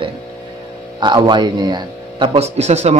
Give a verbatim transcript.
Aawayin niya yan. Tapos, isa sa mga